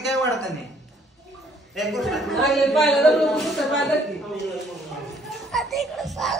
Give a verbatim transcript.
काय वाढत नाही एक गोष्ट पाहिलं तर पाहिलं की